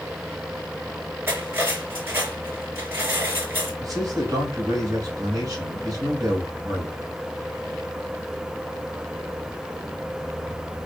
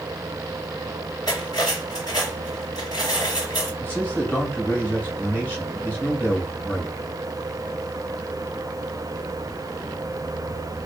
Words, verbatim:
Since the doctor gave his explanation, it's no doubt right.